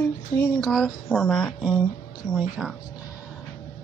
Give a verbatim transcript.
So you got a format in somebody's house.